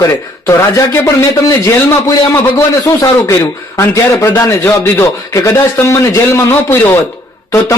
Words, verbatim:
કરે. તો રાજા કે પણ મેં તમને જેલમાં પૂર્યા, આમાં ભગવાને શું સારું કર્યું? અને ત્યારે પ્રધાને જવાબ દીધો કે કદાચ તમે મને જેલમાં ન પૂર્યો હોત તો